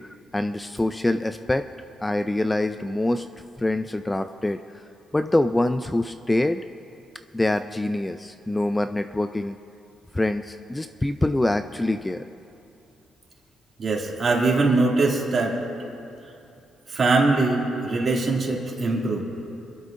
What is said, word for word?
And the social aspect, I realized most friends drafted, but the ones who stayed, they are genius. No more networking friends, just people who actually care. Yes, I've even noticed that family relationships improve.